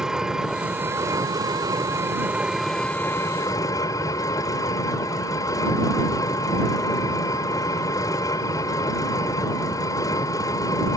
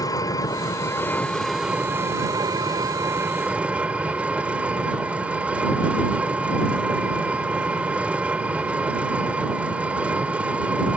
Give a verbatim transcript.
(no speech)